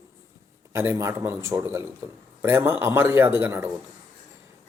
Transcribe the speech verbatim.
అనే మాట మనం చూడగలుగుతున్నాం. ప్రేమ అమర్యాదగా నడవదు.